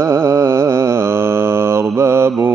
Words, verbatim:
أرباب